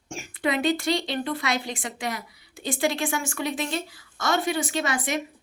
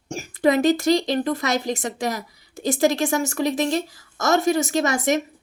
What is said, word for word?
Twenty three into five लिख सकते हैं। तो इस तरीके से हम इसको लिख देंगे और फिर उसके बाद से